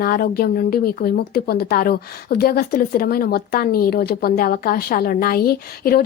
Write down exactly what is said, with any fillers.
ఆరోగ్యం నుండి మీకు విముక్తి పొందుతారు. ఉద్యోగస్తులు స్థిరమైన మొత్తాన్ని ఈరోజు పొందే అవకాశాలున్నాయి. ఈరోజు